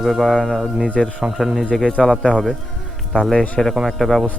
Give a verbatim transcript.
বা নিজের সংসার নিজেকেই চালাতে হবে, তাহলে সেরকম একটা ব্যবস্থা